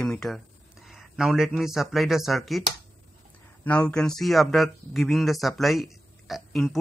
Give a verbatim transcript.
meter. Now let me supply the circuit. Now you can see after giving the supply input